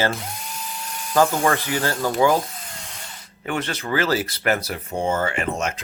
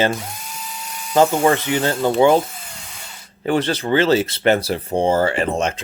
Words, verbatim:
And not the worst unit in the world. It was just really expensive for an electric